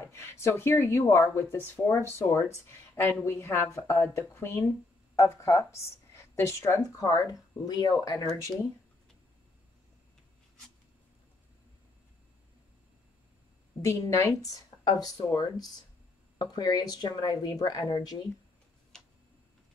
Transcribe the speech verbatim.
So here you are with this Four of Swords, and we have uh, the Queen of Cups, the Strength card, Leo energy, the Knight of Swords, Aquarius, Gemini, Libra energy,